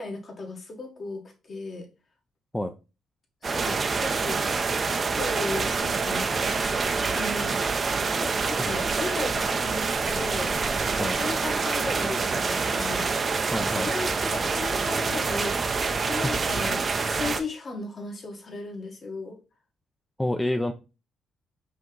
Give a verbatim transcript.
海外の方がすごく多くて、はい。そう、結構海外の方に、あの、結構日本から来る人で、はい。さんかげつぐらいいる方とかも、はい。はい。なんかその方とかに、なんかその政治批判の話をされるんですよ。お、映画。